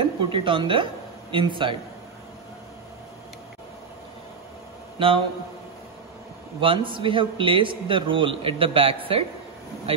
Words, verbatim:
and put it on the inside. Now once we have placed the roll at the back side, I